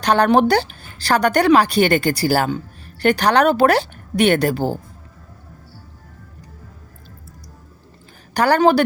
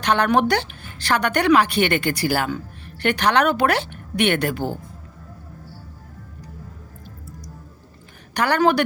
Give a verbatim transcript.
থালার মধ্যে সাদা তেল মাখিয়ে রেখেছিলাম সেই থালার ওপরে দিয়ে দেব। থালার মধ্যে